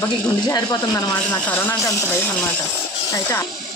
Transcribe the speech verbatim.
గుండె జారిపోతుంది అనమాట. నాకు కరోనా అంటే అంత భయం అనమాట. అయితే